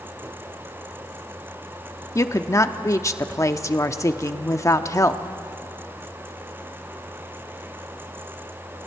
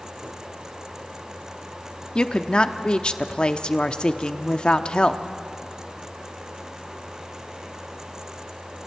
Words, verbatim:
You could not reach the place you are seeking without help.